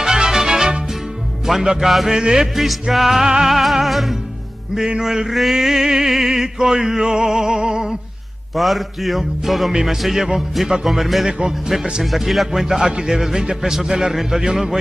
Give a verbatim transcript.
Cuando acabé de piscar, vino el rico y lo partió. Todo mi me se llevó, ni pa' comer me dejó. Me presenta aquí la cuenta, aquí debes veinte pesos de la renta de unos bueyes.